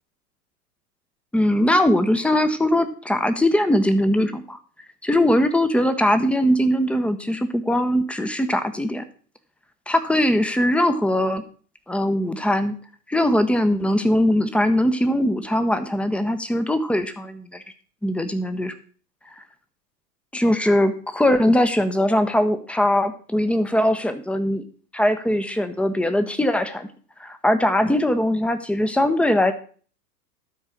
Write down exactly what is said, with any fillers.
嗯，那我就先来说说炸鸡店的竞争对手吧。其实我一直都觉得炸鸡店的竞争对手其实不光只是炸鸡店，它可以是任何呃午餐，任何店能提供，反正能提供午餐、晚餐的店，它其实都可以成为你的你的竞争对手。就是客人在选择上，他他不一定非要选择你，他也可以选择别的替代产品。而炸鸡这个东西，它其实相对来